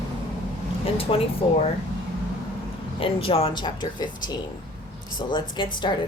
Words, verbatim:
and twenty-four, and John chapter fifteen. So let's get started